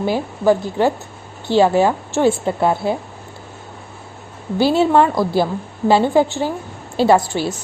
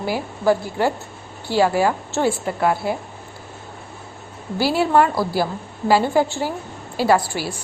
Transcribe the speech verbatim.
में वर्गीकृत किया गया, जो इस प्रकार है। विनिर्माण उद्यम, मैन्युफैक्चरिंग इंडस्ट्रीज,